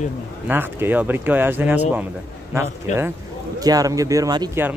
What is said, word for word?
Naqdga, yo bir ikki oy ajdaniyasi bormidi? Naqdga. ikki yarimga bermadi, ikki yarim